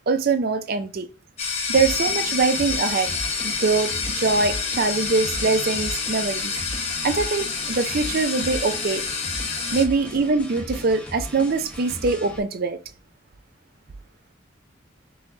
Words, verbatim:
also not empty. There's so much waiting ahead: growth, joy, challenges, lessons, memories. And I think the future will be okay, maybe even beautiful as long as we stay open to it.